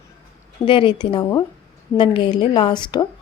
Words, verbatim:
ಇದೇ ರೀತಿ ನಾವು ನನಗೆ ಇಲ್ಲಿ ಲಾಸ್ಟು